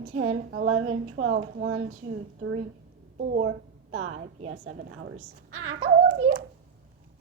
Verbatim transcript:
ten, eleven, twelve, one, two, three, four, five. Yeah, seven hours. I told you.